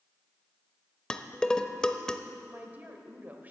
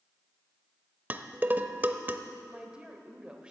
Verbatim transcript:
My dear Udo